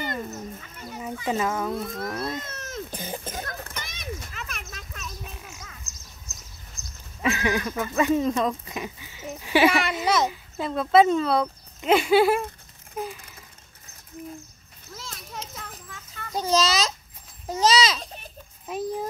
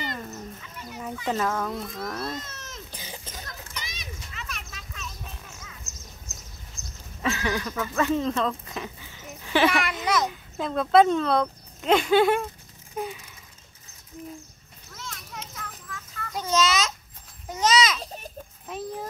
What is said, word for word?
Lấy tên ông hả? Bà bánh một làm bà bánh một Tình nghe Tình nghe